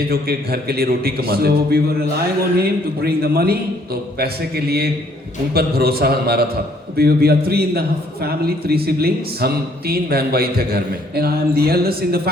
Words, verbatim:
जो कि घर के लिए रोटी कमाते थे. So we were relying on him to bring the money. तो पैसे के लिए उन पर भरोसा हमारा था. We we are three in the family, three siblings. हम तीन बहन भाई थे घर में. And I am the eldest in the family.